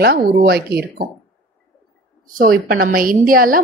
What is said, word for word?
உருவாக்கி இருக்கோம். ஸோ இப்போ நம்ம இந்தியாவில்